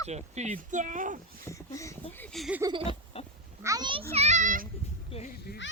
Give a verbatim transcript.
Sofita! Alicia!